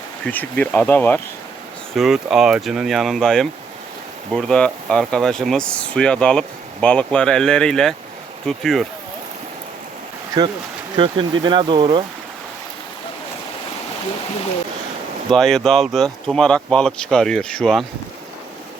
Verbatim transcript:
küçük bir ada var. Söğüt ağacının yanındayım. Burada arkadaşımız suya dalıp balıkları elleriyle tutuyor. Kök, kökün dibine doğru. Dayı daldı. Tumarak balık çıkarıyor şu an.